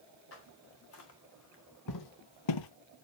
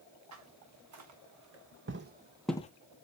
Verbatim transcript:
(no speech)